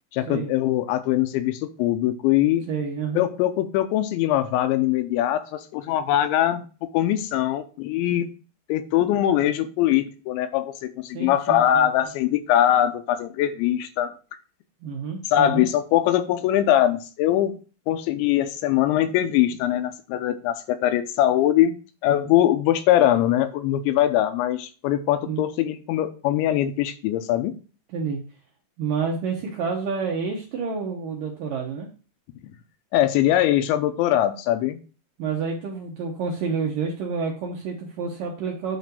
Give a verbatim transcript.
já que eu, eu atuei no serviço público e uhum. para eu, eu, eu conseguir uma vaga de imediato, só se fosse uma vaga por comissão e tem todo um molejo político, né, para você conseguir sim, uma sim, vaga, sim. ser indicado, fazer entrevista, uhum. sabe? São poucas oportunidades. Eu consegui essa semana uma entrevista, né, na Secretaria, na Secretaria de Saúde. Eu vou, vou esperando, né, no que vai dar, mas por enquanto eu estou seguindo com, meu, com a minha linha de pesquisa, sabe? Entendi. Mas, nesse caso, é extra o doutorado, né? É, seria extra o doutorado, sabe? Mas aí tu, tu concilia os dois, tu, é como se tu fosse aplicar o